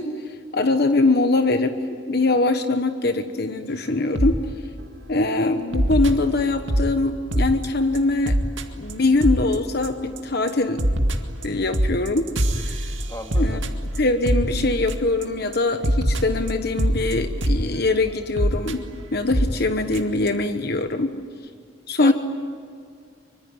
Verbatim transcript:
Arada bir mola verip bir yavaşlamak gerektiğini düşünüyorum. Ee, bu konuda da yaptığım, yani kendime bir gün de olsa bir tatil yapıyorum. Anladım. Ee, sevdiğim bir şey yapıyorum ya da hiç denemediğim bir yere gidiyorum ya da hiç yemediğim bir yemeği yiyorum. Sonra